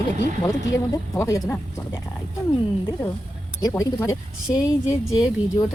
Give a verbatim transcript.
কি বলো তো কি এর মধ্যে অবাক হয়ে যাচ্ছে না? চলো দেখাই। দেখো এরপরে কিন্তু তোমাদের সেই যে যে ভিডিওটা